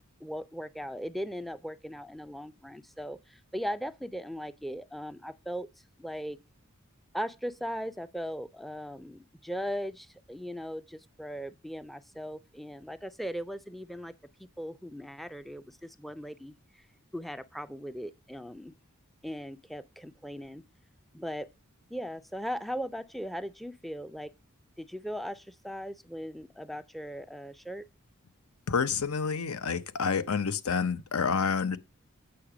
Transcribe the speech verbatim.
wo- work out. It didn't end up working out in the long run. So, but yeah, I definitely didn't like it. Um, I felt like ostracized. I felt um, judged, you know, just for being myself. And like I said, it wasn't even like the people who mattered. It was this one lady who had a problem with it um, and kept complaining. But yeah, so how how about you? How did you feel? Like, did you feel ostracized when about your uh, shirt? Personally, like I understand or I under